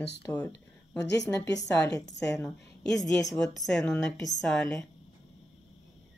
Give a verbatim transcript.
стоит. Вот здесь написали цену. И здесь вот цену написали.